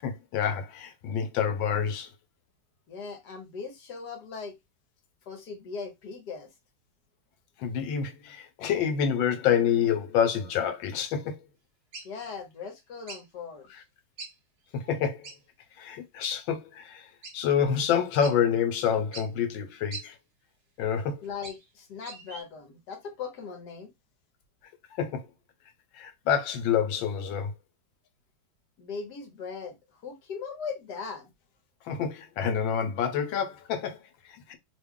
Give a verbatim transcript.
Yeah, nectar bars. Yeah, and bees show up like fussy V I P guests. They even, they even wear tiny opacity jackets. Yeah, dress code enforced. so, so some flower names sound completely fake. You know, Like Snapdragon. That's a Pokemon name. Foxgloves also. Baby's bread. Who came up with that? I don't know, and Buttercup.